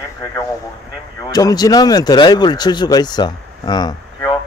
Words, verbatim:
배경호 고객님 좀 지나면 드라이브를 칠 수가 있어. 어.